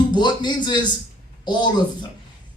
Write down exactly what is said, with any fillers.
What it means is all of them.